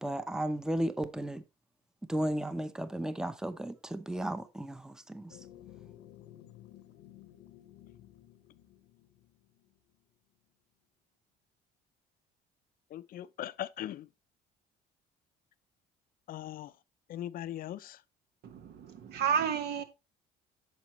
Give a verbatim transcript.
but I'm really open to doing y'all makeup and make y'all feel good to be out in your hostings. Thank you. uh, anybody else? Hi.